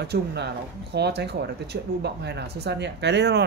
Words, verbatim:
Nói chung là nó cũng khó tránh khỏi được cái chuyện bụi bặm hay là xơ sát nhẹ. Cái đấy nó